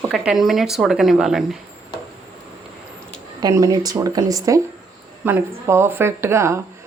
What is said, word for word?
ఒక ten minutes ఉడకనివ్వాలండి. Ten minutes ఉడకనిస్తే మనకి పర్ఫెక్ట్గా